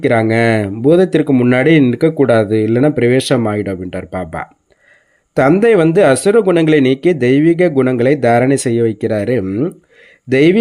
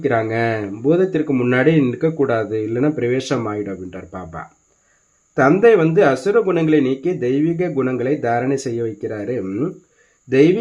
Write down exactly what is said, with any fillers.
இருக்கிறாங்க, பூதத்திற்கு முன்னாடி நிற்கக்கூடாது, இல்லைன்னா பிரவேசம் ஆகிடும் அப்படின்றார் பாபா. தந்தை வந்து அசுர குணங்களை நீக்கி தெய்வீக குணங்களை தாரணை செய்ய வைக்கிறாரு. தெய்வீக